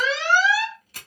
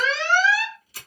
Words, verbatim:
(no speech)